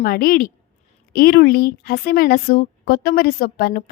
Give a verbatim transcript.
ಮಾಡಿ ಇಡಿ. ಈರುಳ್ಳಿ, ಹಸಿಮೆಣಸು, ಕೊತ್ತಂಬರಿ ಸೊಪ್ಪನ್ನು